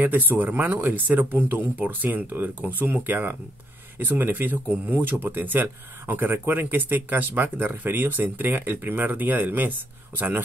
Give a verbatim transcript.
de su hermano, el cero punto uno por ciento del consumo que hagan. Es un beneficio con mucho potencial, aunque recuerden que este cashback de referidos se entrega el primer día del mes, o sea, no es